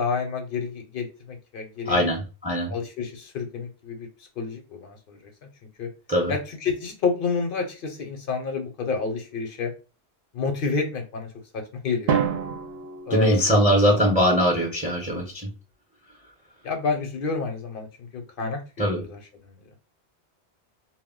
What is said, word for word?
daima geri getirmek veya geri Aynen, aynen. alışverişe sürüklemek gibi bir psikolojik bu bana soracaksan. Çünkü Tabii. ya, tüketici toplumunda açıkçası insanları bu kadar alışverişe motive etmek bana çok saçma geliyor. Değil mi? Eee, İnsanlar zaten bahane arıyor bir şey harcamak için. ya, ben üzülüyorum aynı zamanda çünkü kaynak Tabii. tüketiyoruz her şeyden önce.